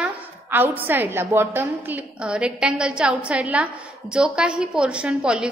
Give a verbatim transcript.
आउटसाइडला bottom रेक्टँगलच्या आउटसाइडला जो काही portion poly